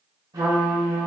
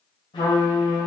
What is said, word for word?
(no speech)